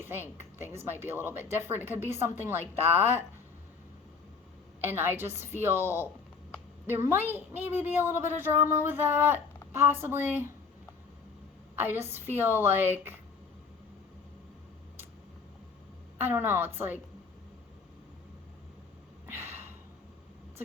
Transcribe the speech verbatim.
think things might be a little bit different. It could be something like that. And I just feel there might maybe be a little bit of drama with that, possibly. I just feel like, I don't know, it's like, it's